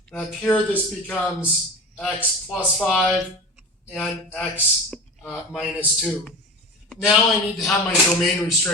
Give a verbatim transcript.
And up here, this becomes x plus five and x uh, minus two. Now I need to have my domain restriction.